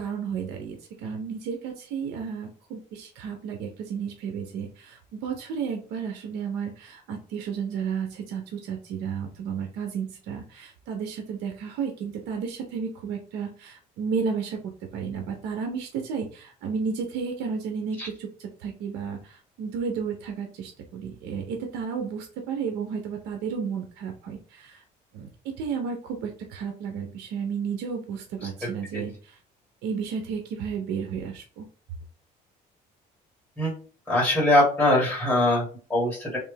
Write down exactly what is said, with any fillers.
কারণ হয়ে দাঁড়িয়েছে। কারণ নিজের কাছেই আ খুব বেশি খারাপ লাগে একটা জিনিস ভেবে যে বছরে একবার আসলে আমার আত্মীয়স্বজন যারা আছে চাচু-চাচীরা অথবা আমার কাজিনসরা তাদের সাথে দেখা হয়। কিন্তু তাদের সাথে আমি খুব একটা মেলামেশা করতে পারি না বা তারা মিশতে চায়, আমি নিজে থেকে কেন জানি না একটু চুপচাপ থাকি বা দূরে, দূরে থাকার চেষ্টা করি। এ এতে তারাও বুঝতে পারে এবং হয়তোবা তাদেরও মন খারাপ হয়। উম এটাই আমার খুব একটা খারাপ লাগার বিষয়। আমি নিজেও বুঝতে বুঝতে পারছি না যে পেরেছি। এই বিষয় থেকে কিভাবে বের হয়ে আসবো? হুম, আসলে আপনার আ অবস্থাটা